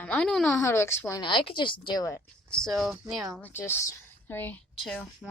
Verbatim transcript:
I don't know how to explain it. I could just do it. So, yeah, let's just, three, two, one.